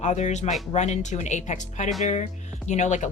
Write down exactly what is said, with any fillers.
Others might run into an apex predator, you know, like a